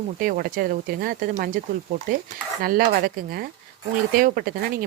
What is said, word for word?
முட்டையை உடச்சி அதில் ஊற்றிடுங்க. அடுத்தது மஞ்சத்தூள் போட்டு நல்லா வதக்குங்க. உங்களுக்கு தேவைப்பட்டதுன்னா நீங்கள்